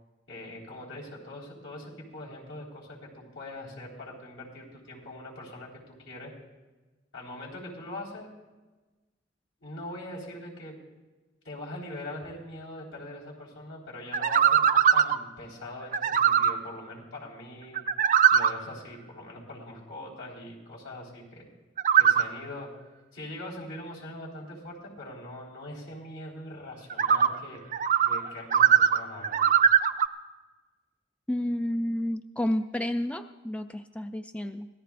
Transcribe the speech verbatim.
Eh, como te decía, todo ese, todo ese tipo de ejemplos de cosas que tú puedes hacer para tú invertir tu tiempo en una persona que tú quieres, al momento que tú lo haces, no voy a decir de que te vas a liberar del miedo de perder a esa persona, pero ya no va a ser tan pesado en ese sentido. Por lo menos para mí lo es así, por lo menos con las mascotas y cosas así que, que se han ido. Sí he llegado a sentir emociones bastante fuertes, pero no, no ese miedo irracional que, de que algunas personas hablan. Mm, comprendo lo que estás diciendo.